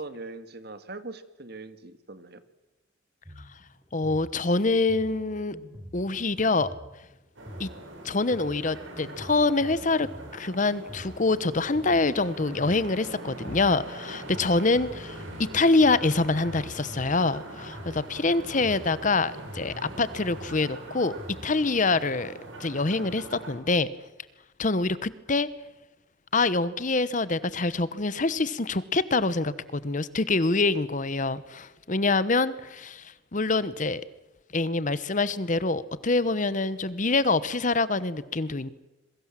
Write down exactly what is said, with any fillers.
어떤 여행지나 살고 싶은 여행지 있었나요? 어 저는 오히려 이 저는 오히려 이제 처음에 회사를 그만두고 저도 한 달 정도 여행을 했었거든요. 근데 저는 이탈리아에서만 한 달 있었어요. 그래서 피렌체에다가 이제 아파트를 구해 놓고 이탈리아를 이제 여행을 했었는데 전 오히려 그때 '아 여기에서 내가 잘 적응해서 살 수 있으면 좋겠다.'라고 생각했거든요. 그래서 되게 의외인 거예요. 왜냐하면 물론 이제 A님 말씀하신 대로 어떻게 보면은 좀 미래가 없이 살아가는 느낌도 있